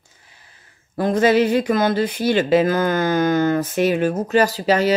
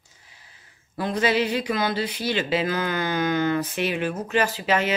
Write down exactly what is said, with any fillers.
Donc vous avez vu que mon deux fils, ben mon, c'est le boucleur supérieur